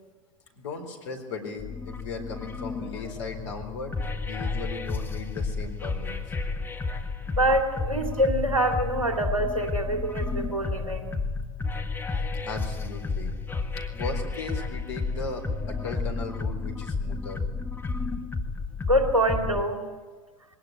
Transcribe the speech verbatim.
Don't stress, buddy. If we are coming from lay side downward, we usually don't need the same tolerance. But we still have, you know, a double check everything is before leaving. Absolutely. Worst case, we take the Atal Tunnel route, which is smoother. Good point, bro.